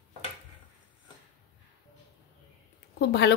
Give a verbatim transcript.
খুব ভালো